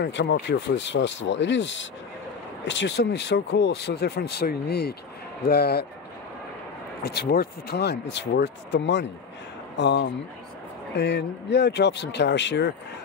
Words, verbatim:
And come up here for this festival. It is, it's just something so cool, so different, so unique that it's worth the time. It's worth the money. Um, and yeah, drop some cash here.